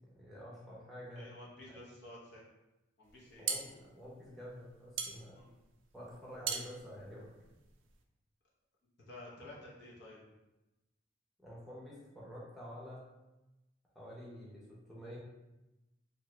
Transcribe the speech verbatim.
هي اصعب حاجه. يعني ون بيس بس اه تسامح. ون بيس ايه؟ ون ون بيس جامد بس ما مم. وقت تتفرج عليه بس هيعجبك. انت تا- تابعت قد ايه طيب؟ انا في ون بيس اتفرجت على حوالي ستمية.